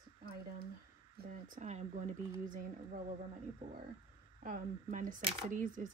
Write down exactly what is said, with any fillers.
item that I am going to be using rollover money for. Um, my necessities is